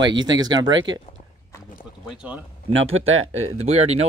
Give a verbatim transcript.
Wait, you think it's gonna break it? You gonna put the weights on it? No, put that. Uh, we already know